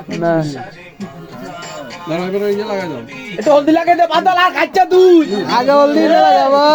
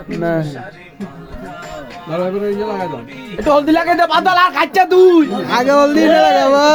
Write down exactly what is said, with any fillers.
না না এবারে লাগাই দাও এটা হলদি লাগাই দাও পাতলা কাচ্চা দুই আগে হলদি লাগাবো